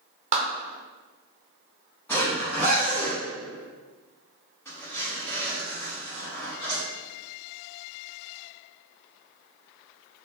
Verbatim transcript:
(no speech)